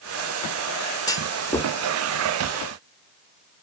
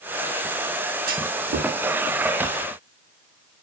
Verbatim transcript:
(no speech)